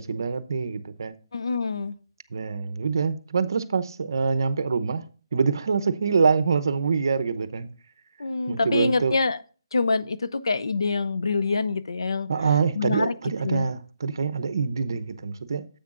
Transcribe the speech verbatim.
Makasih banget nih gitu kan. Mhm. Nah, ya udah, cuman terus pas, eee, nyampe rumah, tiba-tiba langsung hilang, langsung buyar gitu kan. Mmm, tapi Mencoba untuk ingetnya cuman itu tuh kayak ide yang brilian gitu ya, yang Heeh, "Eh, tadi menarik tadi gitu ya. ada tadi kayaknya ada ide deh," gitu. Maksudnya